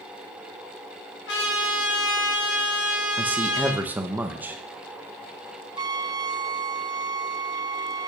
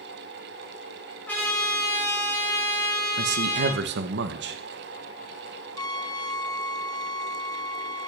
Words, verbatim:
I see ever so much.